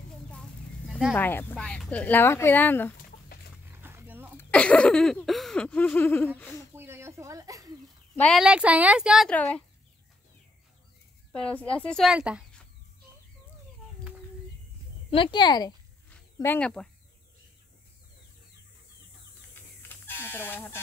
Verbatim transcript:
Vaya, ¿la vas cuidando? Yo no. Antes me cuido yo sola. Vaya Alexa, en este otro, ve. Pero así suelta. ¿No quiere? Venga pues. No te lo voy a dejar.